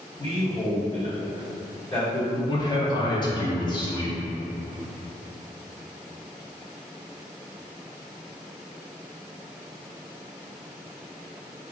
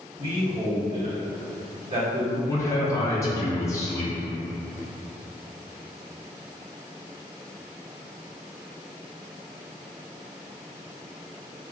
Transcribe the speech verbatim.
We hold that the What have I to do with sleep?